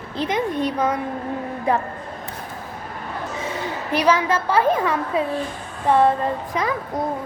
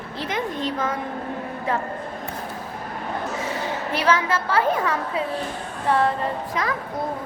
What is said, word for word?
Իրեն հիվանդապահի համբերատարությամբ ու